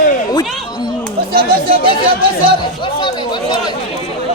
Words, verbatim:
อุ้ย